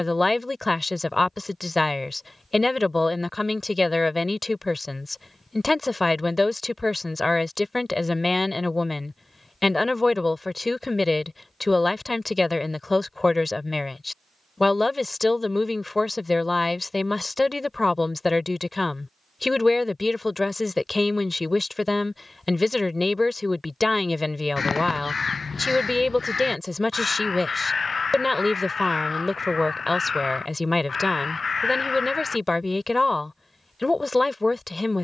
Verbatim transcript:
the lively clashes of opposite desires, inevitable in the coming together of any two persons, intensified when those two persons are as different as a man and a woman, and unavoidable for two committed to a lifetime together in the close quarters of marriage. While love is still the moving force of their lives, they must study the problems that are due to come. He would wear the beautiful dresses that came when she wished for them, and visit her neighbors who would be dying of envy all the while. She would be able to dance as much as she wished. He would not leave the farm and look for work elsewhere, as he might have done, for then he would never see Barbaik at all. And what was life worth to him without